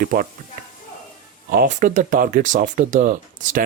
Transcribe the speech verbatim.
department. After the targets, after the stand